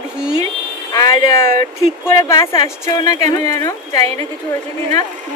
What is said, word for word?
ভিড় আর ঠিক করে বাস আসছেও না কেন জানো, জানি না কিছু হয়েছে কিনা।